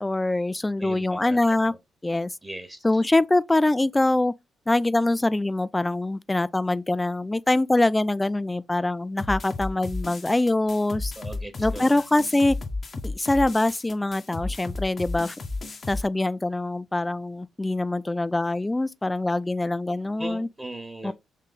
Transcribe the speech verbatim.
or isundo Ayun pa yung nga anak, ano, yes. yes. So, siyempre parang ikaw nakikita mo sa sarili mo parang tinatamad ka na may time talaga na gano'n, eh, parang nakakatamad mag-ayos, Oo, gets 'no. ko. Pero kasi sa labas yung mga tao siyempre 'di ba, sasabihan ka ng parang, "Hindi naman 'to nag-aayos, parang lagi na lang gano'n." Mm.